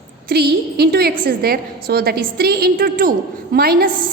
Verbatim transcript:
three into x is there. So that is three into two minus